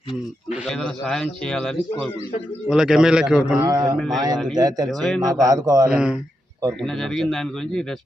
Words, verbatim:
ఏదైనా సహాయం చేయాలని కోరుకుంటున్నాం. వాళ్ళకి ఎమ్మెల్యేకి ఎవరైనా ఆదుకోవాలని జరిగిన దాని గురించి